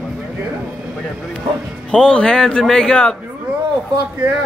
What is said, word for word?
Hold hands and make up. Bro, fuck yeah.